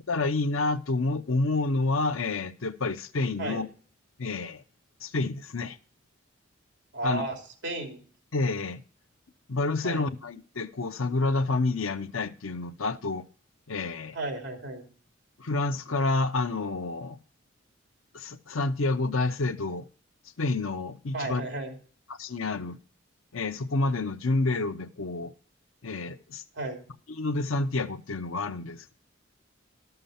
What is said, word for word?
たらいいなと思う思うのは、えー、とやっぱりスペインの、はい、えー、スペインですね。あのあスペイン。えー、バルセロナ行ってこうサグラダ・ファミリア見たいっていうのと、あと、えー、はいはいはい。フランスからあのサンティアゴ大聖堂、スペインの一番端にある、えー、そこまでの巡礼路でこう、えー、はい、イーノ・デ・サンティアゴっていうのがあるんです。